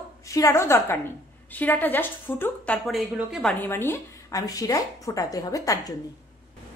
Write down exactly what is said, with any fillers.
শিরারও দরকার নেই, শিরাটা জাস্ট ফুটুক, তারপরে এগুলোকে বানিয়ে বানিয়ে আমি শিরায় ফোটাতে হবে তার জন্য।